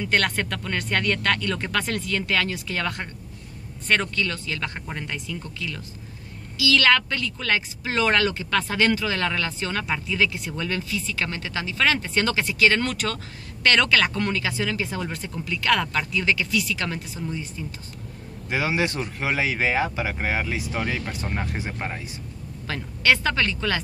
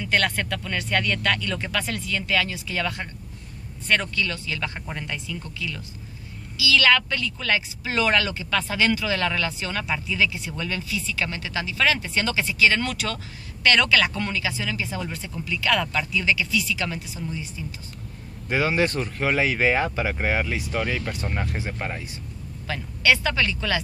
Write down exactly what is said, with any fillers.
él acepta ponerse a dieta y lo que pasa en el siguiente año es que ella baja cero kilos y él baja cuarenta y cinco kilos. Y la película explora lo que pasa dentro de la relación a partir de que se vuelven físicamente tan diferentes, siendo que se quieren mucho, pero que la comunicación empieza a volverse complicada a partir de que físicamente son muy distintos. ¿De dónde surgió la idea para crear la historia y personajes de Paraíso? Bueno, esta película